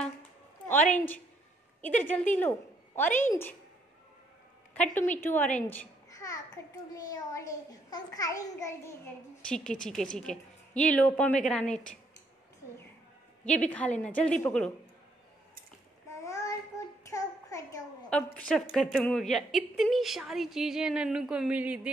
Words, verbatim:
Orange, इधर जल्दी लो। Orange, Khatu मीठू orange. हाँ, खट्टू मीठू ऑरेंज हम खाएंगे जल्दी जल्दी। ठीक है ठीक है ठीक है। ये लो पोमेग्रेनेट, ये भी खा लेना, जल्दी पकड़ो। मामा और कुछ सब खत्म हो, अब सब खत्म हो गया। इतनी सारी चीजें नन्नू को मिली।